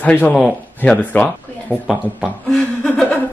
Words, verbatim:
最初の部屋ですか？おっぱん、おっぱん。